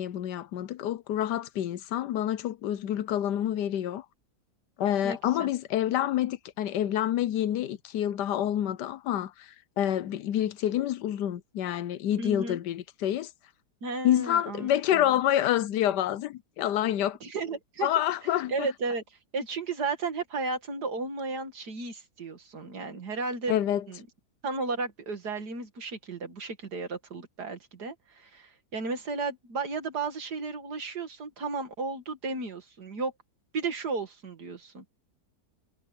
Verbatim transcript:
niye bunu yapmadık? O rahat bir insan. Bana çok özgürlük alanımı veriyor. Ee, Ne ama güzel. biz evlenmedik. Hani evlenme yeni iki yıl daha olmadı ama e, bi- birlikteliğimiz uzun. Yani Hı yedi hı. yıldır birlikteyiz. He, İnsan bekar anladım. olmayı özlüyor bazen. Yalan yok. Ama Evet, evet. Ya çünkü zaten hep hayatında olmayan şeyi istiyorsun. Yani herhalde evet. m, insan olarak bir özelliğimiz bu şekilde, bu şekilde yaratıldık belki de. Yani mesela ba- ya da bazı şeylere ulaşıyorsun, tamam oldu demiyorsun. Yok, bir de şu olsun diyorsun.